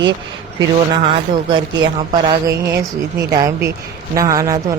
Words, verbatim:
फिर वो नहा धो करके यहाँ पर आ गई हैं। इतनी टाइम भी नहाना धोना